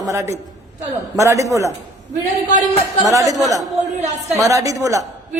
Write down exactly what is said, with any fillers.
मराठीत चलो मराठीत बोला. व्हिडिओ रेकॉर्डिंग मत करो. मराठीत बोला. मराठीत बोला.